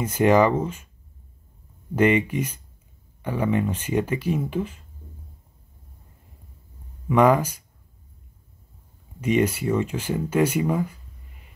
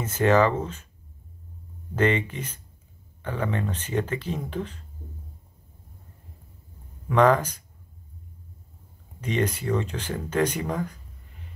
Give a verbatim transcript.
quinceavos de x a la menos siete quintos más dieciocho centésimas